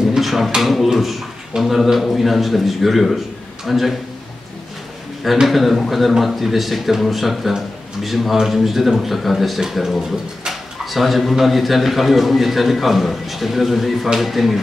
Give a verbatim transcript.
şampiyonu oluruz. Onlara da o inancı da biz görüyoruz. Ancak her ne kadar bu kadar maddi destekte bulunsak da bizim haricimizde de mutlaka destekler oldu. Sadece bunlar yeterli kalıyor mu? Yeterli kalmıyor. İşte biraz önce ifade ettiğim gibi